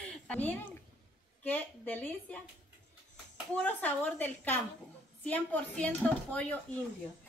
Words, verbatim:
Miren qué delicia, puro sabor del campo, cien por ciento pollo indio.